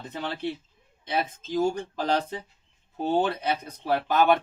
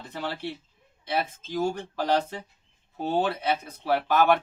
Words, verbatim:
जैसे मान लो कि x cube plus four x square power